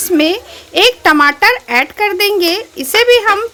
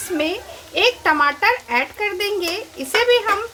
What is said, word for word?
इसमें एक टमाटर ऐड कर देंगे, इसे भी हम